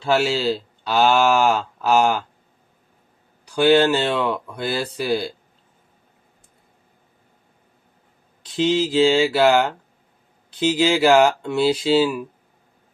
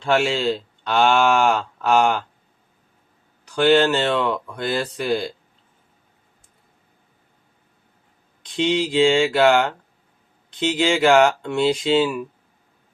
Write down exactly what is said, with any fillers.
উঠালে আ আ থয়ে নেও হয়েছে খিগেগা খিগেগা মেশিন